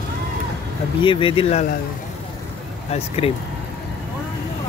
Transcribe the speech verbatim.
अब ये वेदिलाल आइसक्रीम